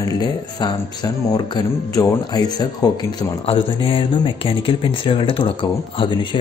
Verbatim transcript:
ലെ Samson മോർഗനും John Isaac ഹോക്കിൻസുമാണ്. അതുതന്നെയായിരുന്നു mechanical പെൻസിലുകളുടെ തുടക്കവും. അതിനുശേഷം